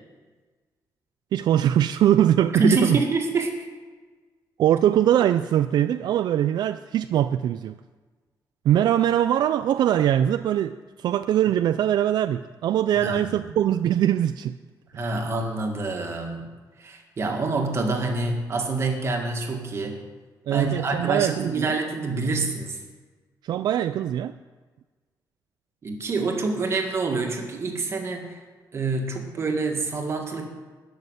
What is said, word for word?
Hiç konuşmuşluğumuz yok. Ortaokulda da aynı sınıftaydık ama böyle hiç muhabbetimiz yok. Merhaba merhaba var ama o kadar yani. Hep böyle sokakta görünce mesela merhaba derdik. Ama o da yani aynı sınıfta olduğumuzu bildiğimiz için. Ha, anladım. Ya o noktada hani aslında denk gelmesi çok iyi. Evet, Bence evet, şu an bayağı arkadaşlığınızı yakınız. ilerlediğinde bilirsiniz. Şu an bayağı yakınız ya. Ki o çok önemli oluyor. Çünkü ilk sene e, çok böyle sallantılı